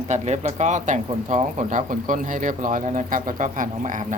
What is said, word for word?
ตัดเล็บแล้วก็แต่งขนท้องขนเท้าขนก้นให้เรียบร้อยแล้วนะครับแล้วก็พาน้องมาอาบน้